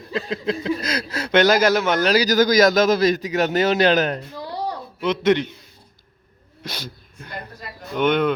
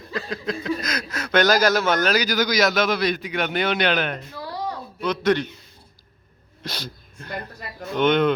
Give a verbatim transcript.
ਪਹਿਲਾਂ ਗੱਲ ਮੰਨ ਲੈਣਗੇ, ਜਦੋਂ ਕੋਈ ਆਉਂਦਾ ਉਦੋਂ ਬੇਇੱਜ਼ਤੀ ਕਰਾਉਂਦੇ ਆ ਉਹ ਨਿਆਣਾ ਹੈ। ਉੱਧਰ ਹੀ ਓਏ